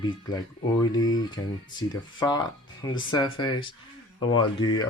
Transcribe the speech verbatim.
bit like oily. You can see the fat on the surface. I want to do